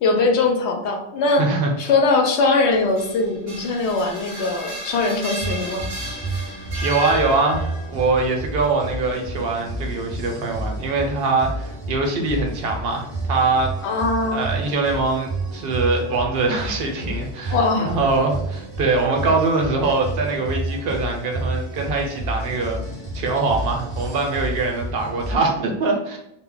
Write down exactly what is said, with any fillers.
有被种草到。那说到双人游戏，你之前有玩那个双人成行吗？有啊有啊，我也是跟我那个一起玩这个游戏的朋友玩，因为他游戏力很强嘛，他、啊、呃英雄联盟是王者水平，哇，然后对我们高中的时候在那个微机课上跟他们跟他一起打那个拳皇嘛，我们班没有一个人能打过他。